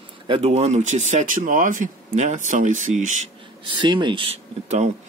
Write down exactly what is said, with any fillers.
é do ano T setenta e nove, né? São esses Siemens. Então